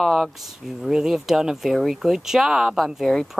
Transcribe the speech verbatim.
dogs. You really have done a very good job. I'm very proud.